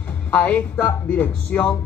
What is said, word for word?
a esta dirección